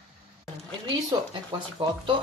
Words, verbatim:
Il riso è quasi cotto,